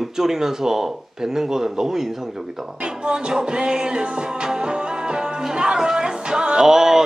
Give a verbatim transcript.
읊조리면서 뱉는 거는 너무 인상적이다. 어